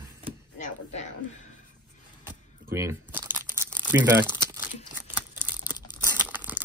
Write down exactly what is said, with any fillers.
Now we're down. Queen. Queen back.